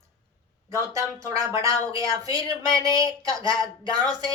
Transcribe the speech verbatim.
गौतम थोड़ा बड़ा हो गया, फिर मैंने गांव से